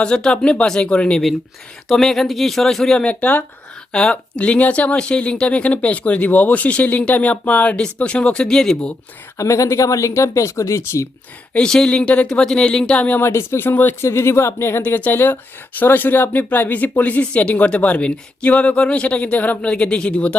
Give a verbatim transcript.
ব্রাউজারটা আপনি বাছাই করে নেবেন। তো আমি এখান থেকে সরাসরি আমি একটা লিঙ্ক আছে আমার, সেই লিঙ্কটা আমি এখানে পেস্ট করে দিব। অবশ্যই সেই লিঙ্কটা আমি আপনার ডিসক্রিপশন বক্সে দিয়ে দিব। আমি এখান থেকে আমার লিঙ্কটা আমি পেস্ট করে দিচ্ছি। এই সেই লিঙ্কটা দেখতে পাচ্ছেন, এই লিঙ্কটা আমি আমার ডিসক্রিপশন বক্সে দিয়ে দিব। আপনি এখান থেকে চাইলে সরাসরি আপনি প্রাইভেসি পলিসি সেটিং করতে পারবেন। কীভাবে করবেন সেটা কিন্তু এখন আপনাদেরকে দেখিয়ে দিব।